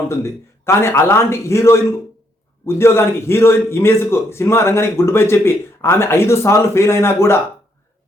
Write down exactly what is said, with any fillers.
ఉంటుంది. కానీ అలాంటి హీరోయిన్ ఉద్యోగానికి, హీరోయిన్ ఇమేజ్కు, సినిమా రంగానికి గుడ్ బై చెప్పి ఆమె ఐదు సార్లు ఫెయిల్ అయినా కూడా